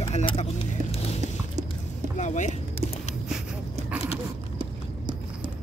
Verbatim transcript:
Alat ako nun eh. Laway.